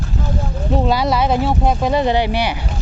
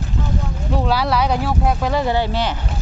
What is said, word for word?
ลูกหลานหลายก็ยกแพ็คไปเลยก็ได้แม่